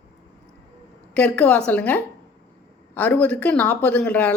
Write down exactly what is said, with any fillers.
தெற்கு வாசலுங்க, அறுபதுக்கு நாற்பதுங்கிற